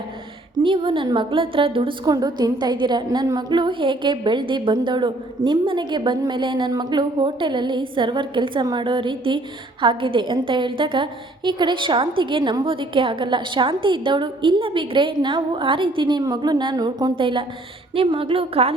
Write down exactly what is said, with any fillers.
ನೀವು ನನ್ನ ಮಗಳ ಹತ್ರ ದುಡಿಸ್ಕೊಂಡು ತಿಂತಾಯಿದ್ದೀರ. ನನ್ನ ಮಗಳು ಹೇಗೆ ಬೆಳೆದು ಬಂದವಳು, ನಿಮ್ಮ ಮನೆಗೆ ಬಂದ ಮೇಲೆ ನನ್ನ ಮಗಳು ಹೋಟೆಲಲ್ಲಿ ಸರ್ವರ್ ಕೆಲಸ ಮಾಡೋ ರೀತಿ ಆಗಿದೆ ಅಂತ ಹೇಳಿದಾಗ ಈ ಕಡೆ ಶಾಂತಿಗೆ ನಂಬೋದಕ್ಕೆ ಆಗಲ್ಲ. ಶಾಂತಿ ಇದ್ದವಳು, ಇಲ್ಲ ಬಿಗ್ರೆ ನಾವು ಆ ರೀತಿ ನಿಮ್ಮ ಮಗಳನ್ನ ನೋಡ್ಕೊತಾ ಇಲ್ಲ, ನಿಮ್ಮ ಮಗಳು ಕಾಲ